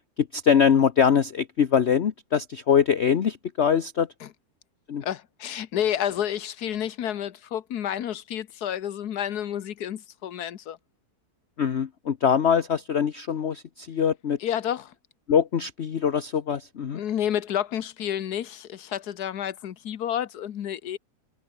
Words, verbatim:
Gibt's denn ein modernes Äquivalent, das dich heute ähnlich begeistert? Äh, ne, also ich spiele nicht mehr mit Puppen. Meine Spielzeuge sind meine Musikinstrumente. Mhm. Und damals hast du da nicht schon musiziert mit Ja, doch. Glockenspiel oder so was? Mhm. Ne, mit Glockenspiel nicht. Ich hatte damals 'n Keyboard und 'ne E